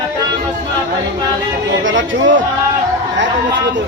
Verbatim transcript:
Ay, pagkalat siya. Ay, pagkalat siya.